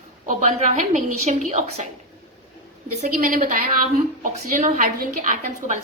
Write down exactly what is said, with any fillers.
और बन रहा है मैग्नीशियम की ऑक्साइड। जैसा कि मैंने बताया, हम ऑक्सीजन और हाइड्रोजन के एटम्स को